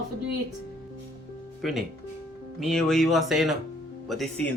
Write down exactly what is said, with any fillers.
for do it. Pretty, me hear what you are saying now, but it seems